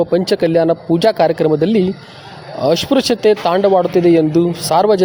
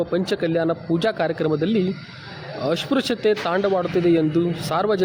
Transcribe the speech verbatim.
ಪಂಚಕಲ್ಯಾಣ ಪೂಜಾ ಕಾರ್ಯಕ್ರಮದಲ್ಲಿ ಅಸ್ಪೃಶ್ಯತೆ ತಾಂಡವಾಡುತ್ತಿದೆ ಎಂದು ಸಾರ್ವಜನಿಕ